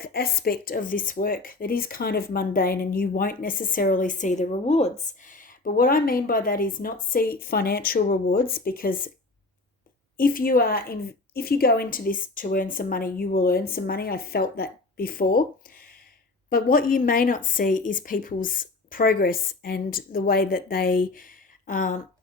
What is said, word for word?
aspect of this work that is kind of mundane and you won't necessarily see the rewards. But what I mean by that is not see financial rewards, because if you are in, if you go into this to earn some money, you will earn some money. I felt that before. But what you may not see is people's progress and the way that they um,